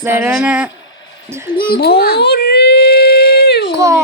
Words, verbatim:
Mario